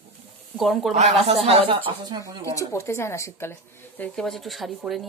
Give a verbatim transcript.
গরম করবো না, রাস্তায় হাওয়া দিচ্ছে, কিছু পড়তে চায় না শীতকালে। তো দেখতে পাচ্ছি একটু শাড়ি পরে নিয়ে